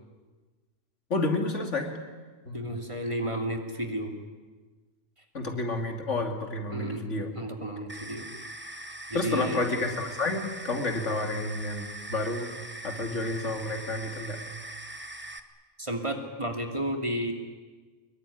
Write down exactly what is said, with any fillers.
Oh, dua minggu selesai? Dua minggu selesai lima menit video. Untuk lima menit, oh untuk lima hmm, menit video. Untuk lima menit video. Terus setelah proyeknya selesai, kamu nggak ditawarin yang baru atau join sama mereka gitu nggak? Sempat waktu itu di